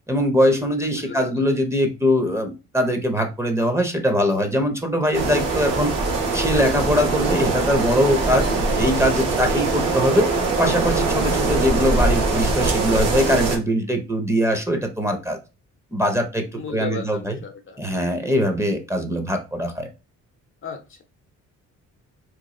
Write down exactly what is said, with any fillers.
এবং বয়স অনুযায়ী সে কাজগুলো যদি একটু আ তাদেরকে ভাগ করে দেওয়া হয় সেটা ভালো হয়। যেমন ছোট ভাইয়ের দায়িত্ব এখন সে লেখাপড়া করবে এটা তার বড় কাজ। এই কাজ তাকেই করতে হবে। পাশাপাশি ছোট, ছোট যেগুলো বাড়ির বিষয় সেগুলো হয়তো এই কারেন্টের বিলটা একটু দিয়ে আসো এটা তোমার কাজ। বাজারটা একটু করে বুঝতে এনে দাও পারলাম ভাই। বিষয়টা। হ্যাঁ, এইভাবে কাজগুলো ভাগ করা হয়। আচ্ছা।